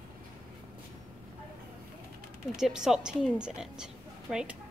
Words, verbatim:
We dip saltines in it, right?